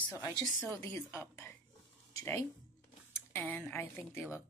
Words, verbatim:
So I just sewed these up today, and I think they look